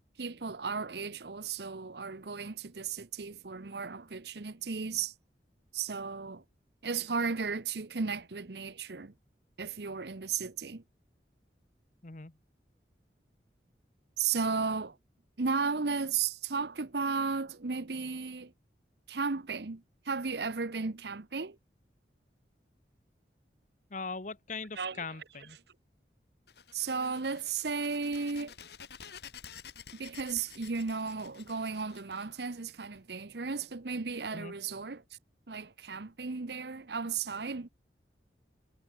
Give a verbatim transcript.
People our age also are going to the city for more opportunities. So it's harder to connect with nature if you're in the city. Mm-hmm. So now let's talk about maybe camping. Have you ever been camping? Uh, what kind of camping? So let's say, because you know going on the mountains is kind of dangerous, but maybe at a Mm-hmm. resort, like camping there outside.